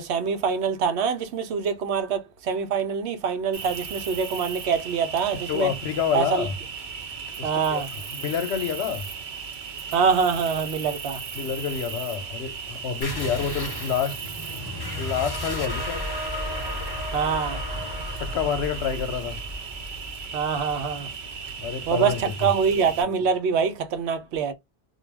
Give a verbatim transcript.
Semifinal था ना जिसमें सूर्य कुमार का, सेमीफाइनल नहीं फाइनल था जिसमें सूर्य कुमार ने कैच लिया था, जिसमें अफ्रीका वाला, हाँ मिलर का लिया था, हाँ हाँ हाँ हाँ मिलर का मिलर का लिया था। अरे ऑब्वियसली यार वो तो लास्ट लास्ट थर्ड बॉल था, हाँ छक्का मारने का ट्राई कर रहा था, हाँ हाँ हाँ अरे वो बस छक्का हो ही गया था। मिलर भी भाई खतरनाक प्लेयर।